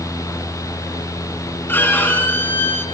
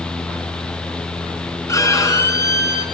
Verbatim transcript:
(no speech)